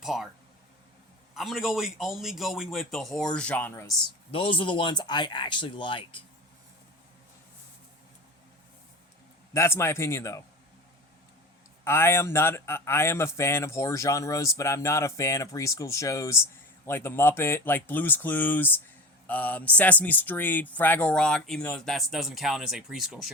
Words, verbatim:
part. I'm gonna go with only going with the horror genres. Those are the ones I actually like. That's my opinion, though. I am not. I am a fan of horror genres, but I'm not a fan of preschool shows like The Muppet, like Blue's Clues, um, Sesame Street, Fraggle Rock. Even though that doesn't count as a preschool show.